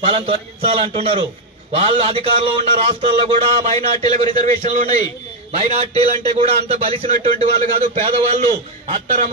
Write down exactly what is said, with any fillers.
మనం తొలగించాలంటున్నారు. వాళ్ళు అధికారంలో ఉన్న రాష్ట్రాల్లో కూడా మైనార్టీలకు రిజర్వేషన్లు ఉన్నాయి. మైనార్టీలు అంటే కూడా అంత బలిసినటువంటి వాళ్ళు కాదు, పేదవాళ్ళు. అత్తర